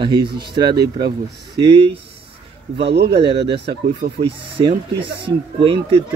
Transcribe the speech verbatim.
Registrado aí pra vocês. O valor, galera, dessa coifa foi cento e cinquenta e três